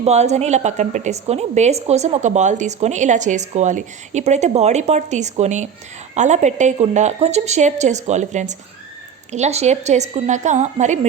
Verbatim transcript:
Balls అని ఇలా పక్కన పెట్టేసుకొని బేస్ కోసం ఒక బాల్ తీసుకొని ఇలా చేసుకోవాలి. ఇప్పుడైతే బాడీ పార్ట్ తీసుకొని అలా పెట్టేయకుండా కొంచెం షేప్ చేసుకోవాలి ఫ్రెండ్స్. ఇలా షేప్ చేసుకున్నాక మరి